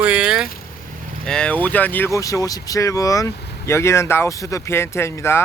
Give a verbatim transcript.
오일 예, 오전 일곱 시 오십칠 분 여기는 나우스드 비엔텐입니다.